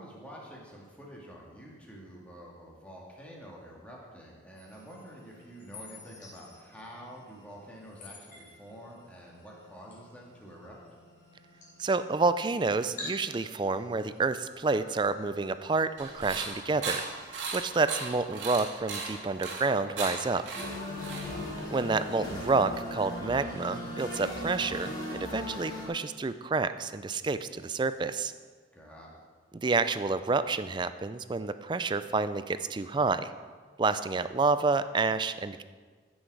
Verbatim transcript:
I was watching some footage on YouTube of a volcano erupting, and I'm wondering if you know anything about how do volcanoes actually form and what causes them to erupt? So, volcanoes usually form where the Earth's plates are moving apart or crashing together, which lets molten rock from deep underground rise up. When that molten rock, called magma, builds up pressure, it eventually pushes through cracks and escapes to the surface. The actual eruption happens when the pressure finally gets too high, blasting out lava, ash, and